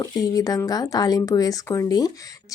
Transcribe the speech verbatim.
ఈ విధంగా తాలింపు వేసుకోండి.